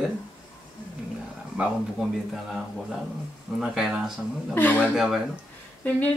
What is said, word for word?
Baka bukumbenta na ako lalo. Nung nakailangan sa mo, nabawal ka ba yun?